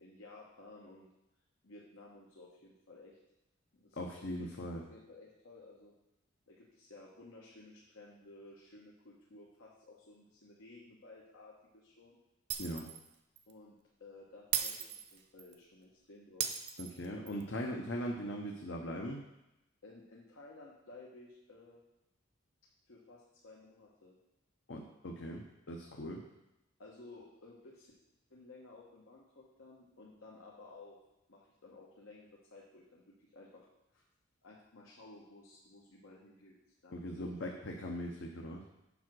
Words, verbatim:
in Japan und Vietnam und so auf jeden Fall echt. Das Auf jeden ist Fall. auf jeden Fall echt toll. Also da gibt es ja wunderschöne Strände, schöne Kultur, fast auch so ein bisschen Regenwaldartiges schon. Ja. Und äh, da freue ich mich auf jeden Fall schon extrem drauf. Okay. Und Thailand, Thailand, wie lange willst du da bleiben? In, in Thailand bleibe ich äh, für fast zwei Monate. Oh, okay, das ist cool. Also ein bisschen länger auch in Bangkok dann und dann aber auch, mache ich dann auch eine längere Zeit, wo ich dann wirklich einfach, einfach mal schaue, wo es überall hingeht. Dann Okay, so Backpacker-mäßig, oder?